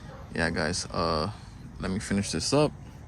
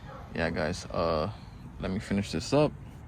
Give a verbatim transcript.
yeah guys, uh let me finish this up.